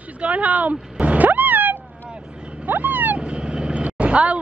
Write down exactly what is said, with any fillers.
She's going home. Come on! Come on! I